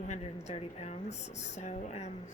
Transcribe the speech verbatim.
two hundred thirty pounds. So um,